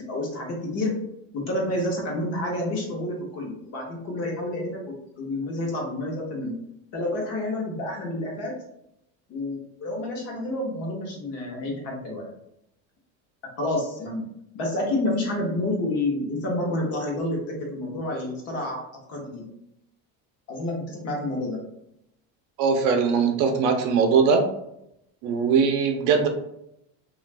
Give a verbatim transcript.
تبقى وسط حاجات كتير وانت تميز نفسك عن حاجه مش موجوده في الكل، وبعدين كله هيحاول يقلدك والمميز هيطلع بالمميز اكتر منه. فلو جت حاجه هنا تبقى احلى من اللي فات، ولو ما جاش حاجه منهم ما اظنش ان هيجي حد دلوقتي خلاص يعني. بس اكيد ما فيش حاجه بتموت، والانسان برضه هيفضل هيضل يبتكر في الموضوع، يخترع افكار جديده. اظن متفق معاك في الموضوع ده. اه فعلا انا متفق معاك في الموضوع ده، وبجد